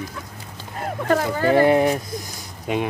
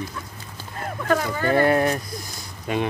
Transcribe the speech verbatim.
Oke, jangan